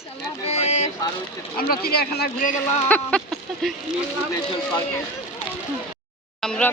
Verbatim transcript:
আমরা চিড়িয়াখানা ঘুরে গেলাম। আমরা